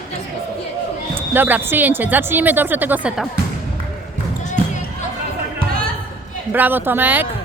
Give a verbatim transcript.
Dobra, przyjęcie. Zacznijmy dobrze tego seta. Brawo, Tomek.